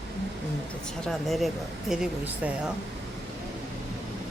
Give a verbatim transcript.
음, 자라 내리고, 내리고 있어요.